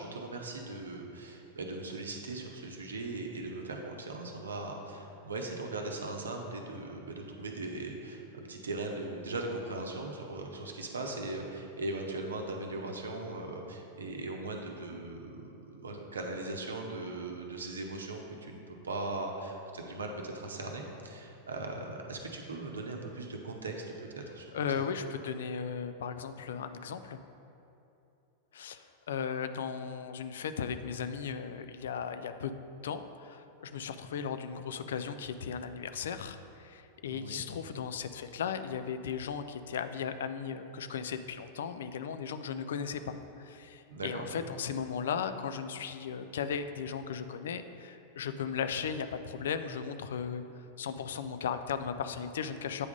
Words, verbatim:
Je te remercie de, bah, de me solliciter sur ce sujet et et de me faire confiance. On va on va essayer de regarder ça ensemble et de, bah, de trouver des un petit terrain de déjà de compréhension sur, heu, sur ce qui se passe et heu et éventuellement d'amélioration, heu et et au moins de de ouais, canalisation de de ces émotions que tu ne peux pas que tu as du mal peut-être à cerner. Heu, est-ce que tu peux me donner un peu plus de contexte peut-être sur tout Heu, ça? oui, je peux te donner, heu, par exemple, un exemple. Heu, dans une fête avec mes amis, heu, il y a il y a peu de temps, je me suis retrouvé lors d'une grosse occasion qui était un anniversaire et il se Oui, trouve dans cette fête-là, il y avait des gens qui étaient avis amis, heu, que je connaissais depuis longtemps, mais également des gens que je ne connaissais pas et en d'accord. fait, en ces moments-là, quand je ne suis, heu, qu'avec des gens que je connais, je peux me lâcher, il y a pas de problème, je montre, heu, cent pour cent de mon caractère, de ma personnalité, je ne cache rien.